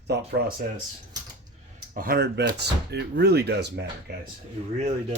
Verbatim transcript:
thought process. one hundred bets, it really does matter, guys. It really does.